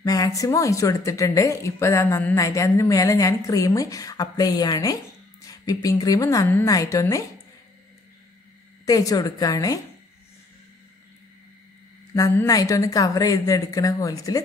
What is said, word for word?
Maximum ഒഴിച്ചു കൊടുത്തിട്ടുണ്ട്. ഇപ്പോൾ അതാ നന്നായിട്ട് അതിന് മേലെ ഞാൻ ക്രീം അപ്ലൈ ചെയ്യാണ്. വിപ്പിംഗ് ക്രീം നന്നായിട്ടൊന്ന് തേച്ച് കൊടുക്കുകയാണ്. നന്നായിട്ടൊന്ന് കവർ ചെയ്തെടുക്കുന്ന കോലത്തിൽ